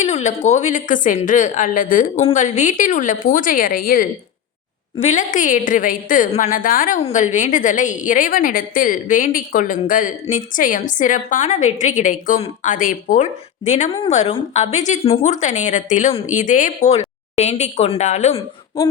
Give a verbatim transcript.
உள்ள கோவிலுக்கு சென்று அல்லது உங்கள் வீட்டில் உள்ள பூஜை அறையில் விளக்கு ஏற்றி வைத்து மனதார உங்கள் வேண்டுதலை இறைவனிடத்தில் வேண்டிக் கொள்ளுங்கள். நிச்சயம் சிறப்பான வெற்றி கிடைக்கும். அதேபோல் தினமும் வரும் அபிஜித் முகூர்த்த நேரத்திலும் இதே போல் வேண்டிக் கொண்டாலும்